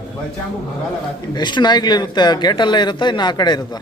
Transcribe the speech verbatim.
ಎಷ್ಟು ನಾಯಿಗಳಿರುತ್ತೆ? ಗೇಟಲ್ಲೇ ಇರುತ್ತಾ ಇನ್ನು ಆ ಕಡೆ ಇರುತ್ತಾ?